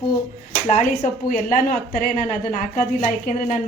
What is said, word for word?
ಸೊಪ್ಪು ಲಾಳಿ ಸೊಪ್ಪು ಎಲ್ಲನೂ ಹಾಕ್ತಾರೆ. ನಾನು ಅದನ್ನು ಹಾಕೋದಿಲ್ಲ, ಏಕೆಂದರೆ ನಾನು